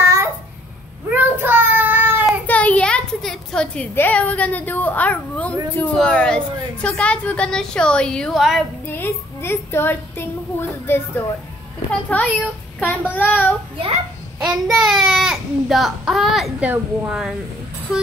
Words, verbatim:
room tour. So yeah, today, so today we're gonna do our room, room tours. tours. So guys, we're gonna show you our this this door thing. Who's this door? We can tell you. Comment below. Yep. And then the other one.